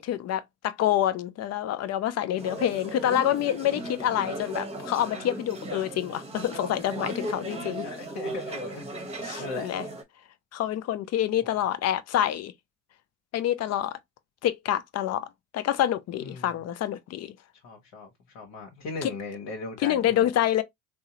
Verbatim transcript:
ถึงแบบตะโกนแล้วแบบเดี๋ยวมาใส่ในเนื้อเพลงคือตอนแรกก็ไม่ไม่ได้คิดอะไรจนแบบเขาเอามาเทียบให้ดูเออจริงว่ะสงสัยจะหมายถึงเขาจริงๆนะเขาเป็นคนที่นี่ตลอดแอบใส่ไอ้นี่ตลอดจิกกัดตลอดแต่ก็สนุกดีฟังแล้วสนุกดีชอบชอบผมชอบมากที่หนึ่งในในดวงใจที่หนึ่งในดวงใจเลย